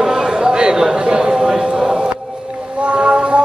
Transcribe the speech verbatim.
Prego.